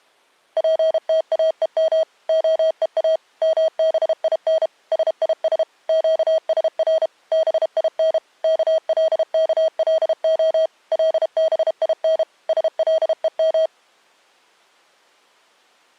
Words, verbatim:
(no speech)